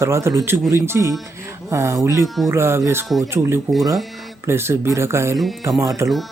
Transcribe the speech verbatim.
తర్వాత రుచి గురించి ఉల్లి కూర వేసుకోవచ్చు. ఉల్లి కూర ప్లస్ బీరకాయలు, టమాటాలు